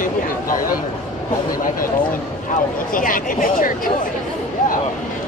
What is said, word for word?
Yeah, if it's your choice.